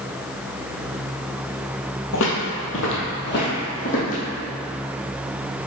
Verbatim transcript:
(no speech)